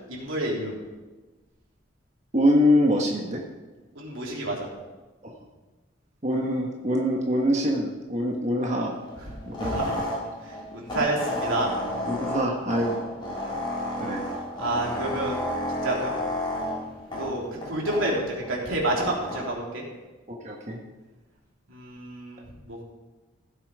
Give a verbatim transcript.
인물 레뷰. 운머신인데? 운모시기 맞아. 어. 운, 운, 운신, 운, 운하. 운사였습니다. 운사, 아유. 그래. 아, 그러면 진짜 또 그 골든벨 문제, 그러니까 걔 마지막 문제 가볼게. 오케이, 오케이.